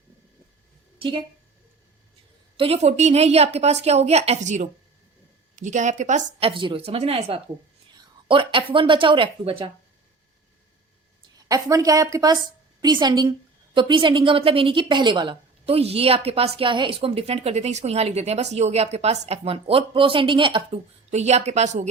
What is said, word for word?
ठीक है, तो जो फोर्टीन है ये आपके पास क्या हो गया, एफ जीरो, ये क्या है आपके पास, एफ जीरो, समझना है इस बात को। और एफ वन बचा और एफ टू बचा। एफ वन क्या है आपके पास, प्री सेंडिंग, तो प्री सेंडिंग का मतलब यानी कि पहले वाला, तो ये आपके पास क्या है, इसको हम डिफरेंट कर देते हैं, इसको यहां लिख देते हैं बस, ये हो गया आपके पास एफ वन, और प्रो सेंडिंग है एफ टू, तो ये आपके पास हो गया